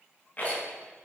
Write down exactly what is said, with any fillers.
(no speech)